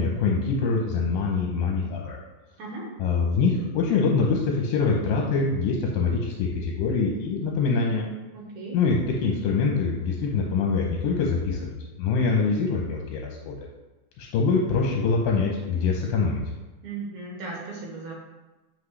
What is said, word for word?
CoinKeeper, ZenMoney, MoneyLover. Ага. Э, В них очень удобно быстро фиксировать траты, есть автоматические категории и напоминания. Окей. Ну и такие инструменты действительно помогают не только записывать, но и анализировать мелкие расходы, чтобы проще было понять, где сэкономить. Мгм. Да, спасибо за